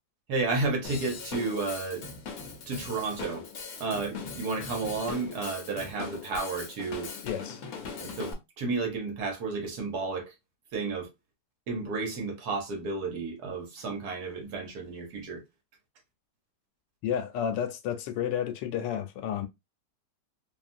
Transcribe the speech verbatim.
Hey, I have a ticket to uh, to Toronto. Uh, you want to come along? Uh, that I have the power to. Yes. So to me, like getting the passport is like a symbolic thing of embracing the possibility of some kind of adventure in the near future. Yeah, uh, that's that's a great attitude to have. Um,